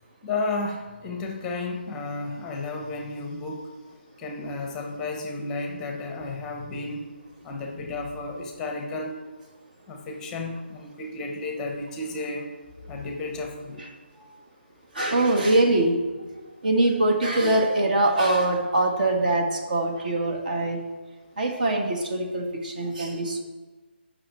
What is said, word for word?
The interkind uh, I love when you book can uh, surprise you like that. uh, I have been on the bit of uh, historical uh, fiction and quick lately, the which is a, a departure for me. Oh, really? Any particular era or author that's caught your eye? I find historical fiction can be so